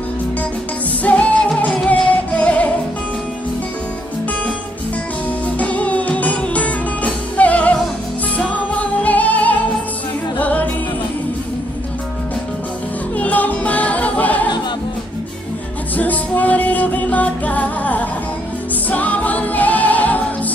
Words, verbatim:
Just want you to be my guy.